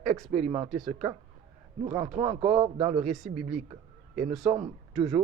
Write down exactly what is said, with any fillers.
expérimenter ce cas, nous rentrons encore dans le récit biblique et nous sommes toujours